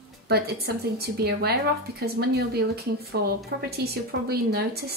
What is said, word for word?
but it's something to be aware of, because when you'll be looking for properties, you'll probably notice